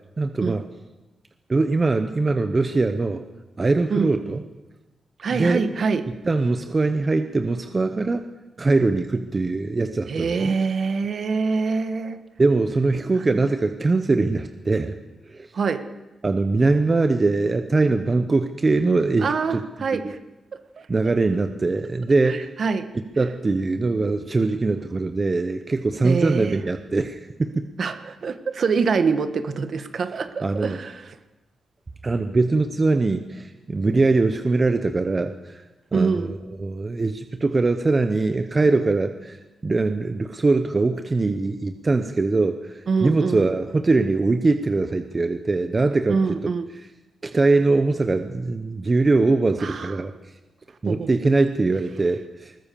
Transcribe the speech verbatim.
なんと、まあ、うん。ロ今今のロシアのアエロフローうん。トはいはいで、はい。一旦モスクワに入って、モスクワからカイロに行くっていうやつだったのね。へえ。でも、その飛行機がなぜかキャンセルになって、はい。あの南回りでタイのバンコク系のエジプトっああ、はていうい。流れになって、で、はい。行ったっていうのが正直なところで、結構散々な目にあっえて、ー、それ以外にもってことですか？あの、あの別のツアーに無理やり押し込められたから、あうん。のエジプトからさらにカイロからルルクソールとか奥地に行ったんですけれど、うん荷物うん。はホテルに置いていってくださいって言われて、なんでかうんっていうと、うん。機体の重さが重量をオーバーするから持っていけないって言われて、